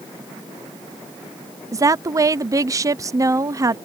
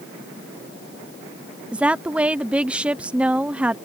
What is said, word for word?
Is that the way the big ships know how